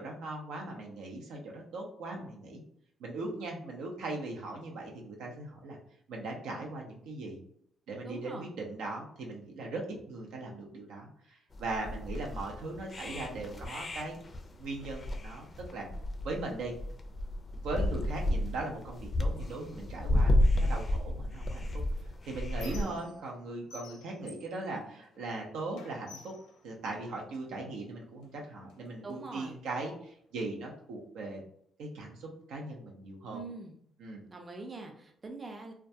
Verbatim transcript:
đó ngon quá mà mày nghỉ, sao chỗ đó tốt quá mà mày nghỉ? Mình ước nha, mình ước thay vì hỏi như vậy thì người ta sẽ hỏi là mình đã trải qua những cái gì để mình đi Đúng đến rồi. quyết định đó, thì mình nghĩ là rất ít người ta làm được điều đó. Và mình nghĩ là mọi thứ nó xảy ra đều có cái nguyên nhân của nó, tức là với mình đi, với người khác nhìn đó là một công việc tốt nhưng đối với mình trải qua nó đau khổ mà nó hông có hạnh phúc, thì mình nghỉ thôi, còn người còn người khác nghĩ cái đó là là tốt, là hạnh phúc, thì tại vì họ chưa trải nghiệm nên mình cũng hông trách họ, nên mình ưu Đúng rồi. tiên cái gì nó thuộc về cái cảm xúc cá nhân mình nhiều hơn. Ừm, Ừm. đồng ý nha. Tính ra á